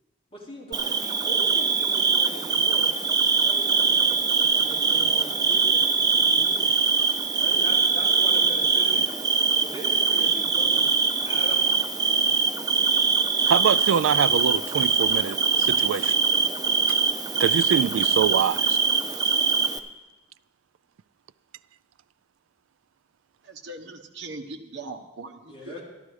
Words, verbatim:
Оці інтуїції How about you and I have a little twenty-four minute situation? Because you seem to be so wise. That's that Minister King get down, boy. Yeah.